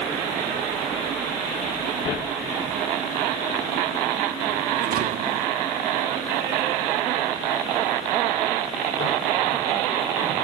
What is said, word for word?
(no speech)